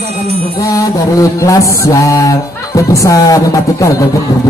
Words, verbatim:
Akan membuka dari kelas yang bisa mematikan